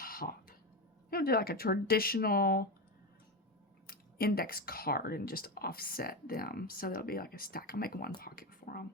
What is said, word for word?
top. I'm going to do like a traditional index card and just offset them. So there'll be like a stack. I'll make one pocket for them.